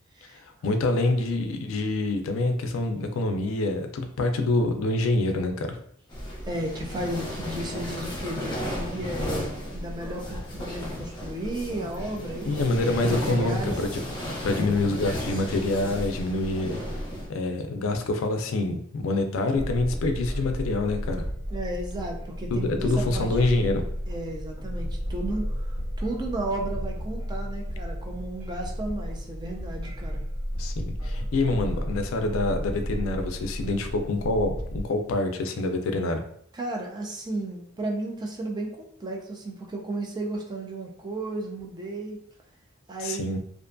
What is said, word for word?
Muito além de, de também a questão da economia, é tudo parte do, do engenheiro, né, cara? É, que faz que disse que é da melhor forma de construir a obra, é E a isso? maneira mais econômica para Materiais. para diminuir os gastos de materiais, diminuir é, gasto que eu falo assim, monetário e também desperdício de material, né, cara? É, exato, porque tem Tudo, é toda tudo essa função do parte. engenheiro. É, exatamente. Tudo, tudo na obra vai contar, né, cara? Como um gasto a mais. É verdade, cara. Sim. E aí, meu mano, nessa área da, da veterinária, você se identificou com qual, com qual parte, assim, da veterinária? Cara, assim, pra mim tá sendo bem complexo, assim, porque eu comecei gostando de uma coisa, mudei. Aí Sim.